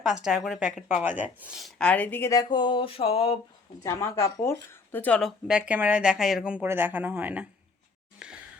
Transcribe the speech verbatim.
পাঁচ টাকা করে প্যাকেট পাওয়া যায়। আর এদিকে দেখো সব জামা কাপড়। তো চলো ব্যাক ক্যামেরায় দেখাই, এরকম করে দেখানো হয় না।